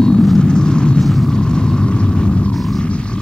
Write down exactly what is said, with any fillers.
(no speech)